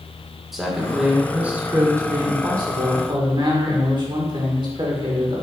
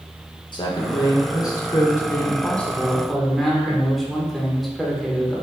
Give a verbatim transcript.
Secondly, this is proved to be impossible, while the manner in which one thing is predicated